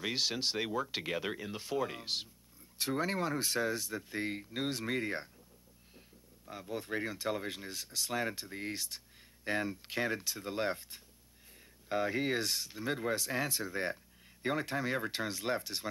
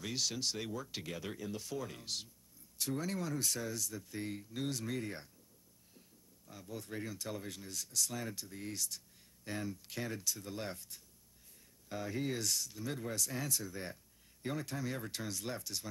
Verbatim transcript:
since they worked together in the forties. Um, to anyone who says that the news media, uh, both radio and television, is slanted to the east and canted to the left, uh, he is the Midwest answer to that. The only time he ever turns left is when